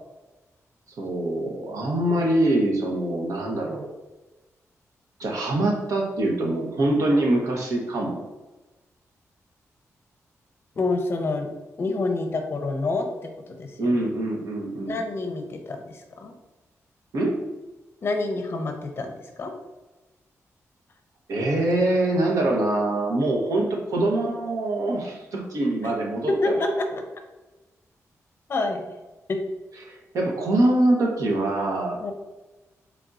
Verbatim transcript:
そう、あんまり、その、なんだろう。じゃあ、ハマったっていうともう本当に昔かも。もうその日本にいた頃のってことですよね。うんうんうんうん。何人見てたんですか？ん？何にハマってたんですか？えー、なんだろうな、もう本当子供の時まで戻っちゃう。はい。やっぱ子供の時は、